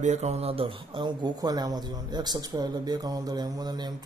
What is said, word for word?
બે કણોના દળ. હું ગોખવાને આમાંથી જોવાનું. એક્સ અક્ષ પર એટલે બે કણોના દળ એમ વન અને એમ ટુ